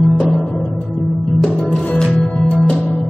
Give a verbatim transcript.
(no speech)